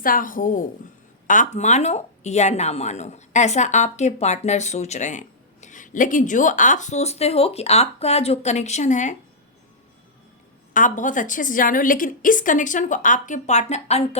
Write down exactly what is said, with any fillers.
ऐसा हो, आप मानो या ना मानो, ऐसा आपके पार्टनर सोच रहे हैं, लेकिन जो आप सोचते हो कि आपका जो कनेक्शन है आप बहुत अच्छे से जान रहे हो, लेकिन इस कनेक्शन को आपके पार्टनर अनकंट्रोल